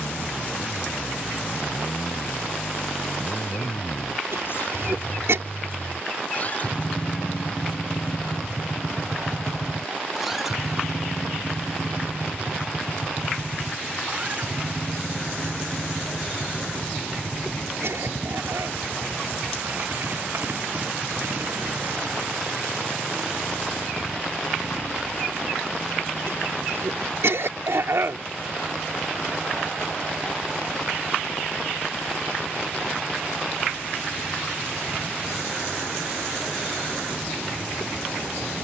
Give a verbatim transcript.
(no speech)